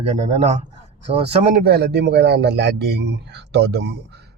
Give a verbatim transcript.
Ganun ano. So sa Manibela, di mo kailangan na laging todo